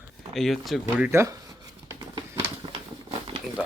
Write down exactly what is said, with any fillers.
এই হচ্ছে ঘড়িটা।